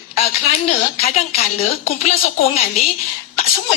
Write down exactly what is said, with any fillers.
Kerana kadang-kadang kumpulan sokongan ni tak semua